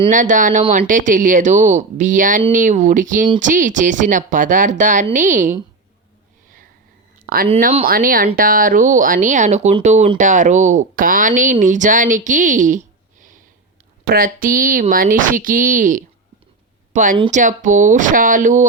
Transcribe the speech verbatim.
అన్నదానం అంటే తెలియదు. బియ్యాన్ని ఉడికించి చేసిన పదార్థాన్ని అన్నం అని అంటారు అని అనుకుంటూ ఉంటారు. కానీ నిజానికి ప్రతి మనిషికి పంచపోషాలు